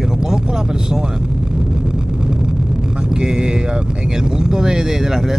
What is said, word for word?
No conozco a la persona, más que en el mundo de, de, de las redes